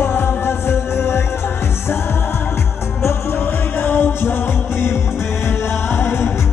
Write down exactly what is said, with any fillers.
và giờ người anh xa ngập nỗi đau trong tim về lại.